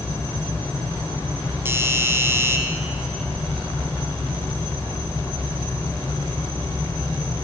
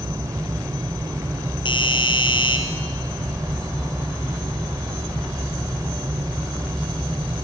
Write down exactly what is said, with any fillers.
(no speech)